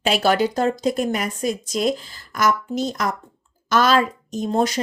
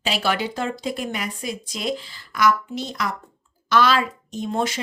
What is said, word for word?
তাই গডের তরফ থেকে মেসেজ যে আপনি আপ আর ইমোশন